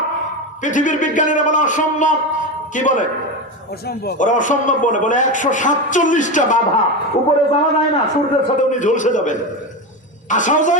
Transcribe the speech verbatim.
পৃথিবীর বিজ্ঞানীরা বলে অসম্ভব। কি বলে? অসম্ভব। ওরা অসম্ভব বলে বলে একশো সাতচল্লিশটা বাধা, উপরে যাওয়া যায় না, সূর্যের সাথে উনি ঝলসে যাবেন, আসাও যায়